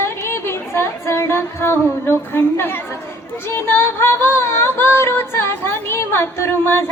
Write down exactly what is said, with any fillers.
गरिबीचा चढा खाऊ लोखंडाचा जिना भावा बरूचा धनी मातुर माझा